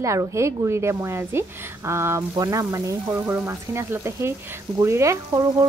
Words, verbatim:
আৰু সেই গুৰিৰে মই আজি বনাম মানে সৰু সৰু মাছখিনি আচলতে সেই গুৰিৰে সৰু সৰু